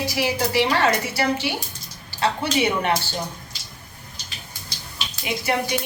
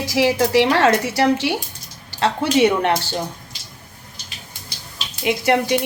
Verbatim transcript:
છે તો તેમાં અડધી ચમચી આખું જીરું નાખશો, એક ચમચી